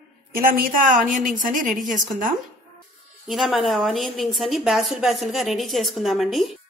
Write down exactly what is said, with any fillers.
ఇలా మిగతా onion rings అన్ని రెడీ చేసుకుందాం. ఇలా మన ఆనియన్ రింగ్స్ అన్ని బ్యాచులు బ్యాచులుగా రెడీ చేసుకుందామండి.